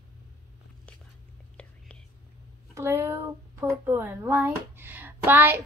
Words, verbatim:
Blue, purple, and white. Five.